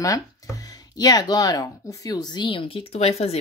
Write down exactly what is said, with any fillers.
Tá? E agora, ó, o fiozinho, o que que tu vai fazer?